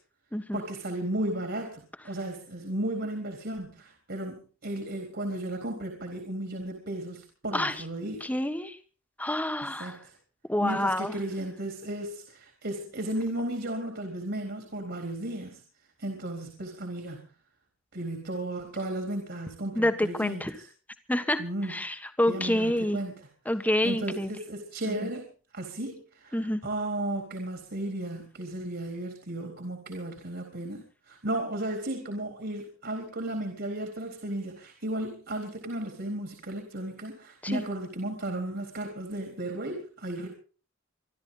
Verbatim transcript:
Ujú. porque sale muy barato, o sea, es, es muy buena inversión, pero el, el- cuando yo la compré pagué un millón de pesos por un ¡Ay! solo día. ¿Qué? ¡Ah! Exacto. Mientras que Guau. Creyentes es, es ese mismo millón o tal vez menos por varios días. Entonces, pues amiga, tiene todo, todas las ventajas comprar Date cuenta. Creyentes. Mm, sí, amiga, date Okey, cuenta. okey, Entonces, increíble. es, es Ujú, chévere así. ujú. Oh, ¿qué más te diría? Que sería divertido, como que valga la pena. No, o sea, sí, como ir a- con la mente abierta a la experiencia. Igual, ahorita que me hablaste de música electrónica, me Sí. acordé que montaron unas carpas de, de rave ahí.